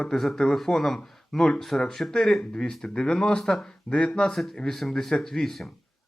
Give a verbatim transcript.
За телефоном нуль сорок чотири двісті дев'яносто дев'ятнадцять вісімдесят вісім